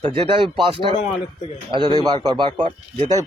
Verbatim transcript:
তো যেটা আমি পাঁচ টাকা আচ্ছা দেখি বার কর বার কর যেটাই